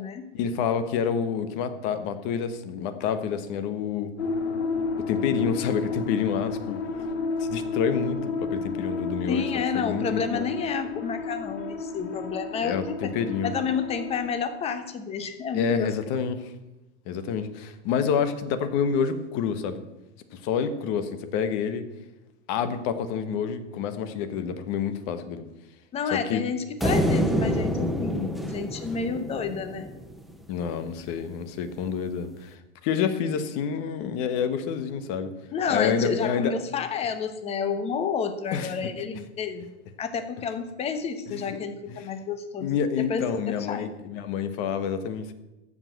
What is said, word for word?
né? E ele falava que era o que mata, matou ele assim, matava ele assim, era o, o temperinho, sabe? Aquele temperinho lá, tipo, se destrói muito com aquele temperinho do, do miojo, Sim, sabe? é, Fica não. O muito problema bom. nem é o macarrão em si, o problema é É o o tempero. Mas ao temperinho. mesmo tempo é a melhor parte dele. É muito É, gostoso. exatamente. Exatamente. Mas eu acho que dá pra comer o miojo cru, sabe? Tipo, só ele cru, assim. Você pega ele, abre o pacotão de miojo e começa a mastigar aquilo ali. Dá pra comer muito fácil aquilo ali. Não Só é, tem que. gente que faz isso, mas gente, assim, gente meio doida, né? Não, não sei. Não sei quão doido é. Porque eu já fiz assim e é, é gostosinho, sabe? Não, Aí a eu gente ainda, já comeu os ainda. farelos, né? Um ou outro. Agora ele, ele- até porque é um desperdício, já que ele fica mais gostoso. Minha, Depois então, você minha faz. mãe, minha mãe falava exatamente isso.